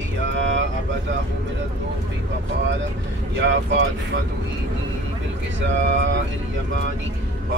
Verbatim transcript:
يا أبتاه من الذنوب فقال يا فاطمة إيدي بالكساء اليماني